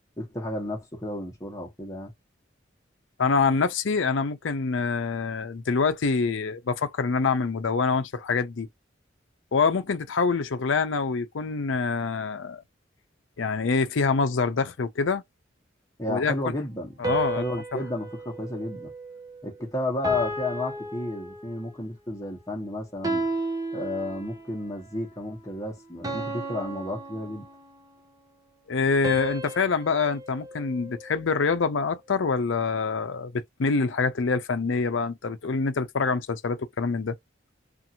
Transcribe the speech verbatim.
يكتب حاجة لنفسه كده وينشرها وكده يعني. انا عن نفسي انا ممكن آه، دلوقتي بفكر ان انا اعمل مدونة وانشر الحاجات دي، وممكن تتحول لشغلانة ويكون آه، يعني ايه فيها مصدر دخل وكده. هي ودي حلوة هتكون جدا، اه حلوة هتكون فيها. جدا وفكرة كويسة جدا. الكتابة بقى فيها أنواع كتير، في ممكن تكتب زي الفن مثلا، آه، ممكن مزيكا، ممكن رسم، ممكن تكتب عن موضوعات كتيرة جدا. إيه انت فعلا بقى انت ممكن بتحب الرياضة بقى اكتر ولا بتميل للحاجات اللي هي الفنية بقى؟ انت بتقول ان انت بتتفرج على مسلسلات والكلام من ده.